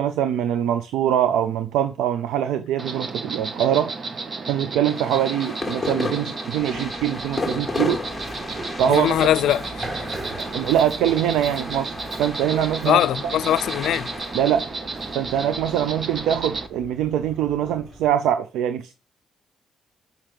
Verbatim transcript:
مثلا من المنصورة أو من طنطا أو المحلة هي تروح القاهرة، أنت بتتكلم في حوالي مثلا مئتين وعشرين كيلو مئتين وثلاثين كيلو. فهو نهر أزرق. لا أتكلم هنا يعني في مصر، فأنت هنا مثلا اه ده في مصر بحسب هناك. لا لا فأنت هناك مثلا ممكن تاخد ال مئتين وثلاثين كيلو دول مثلا في ساعة ساعة يعني في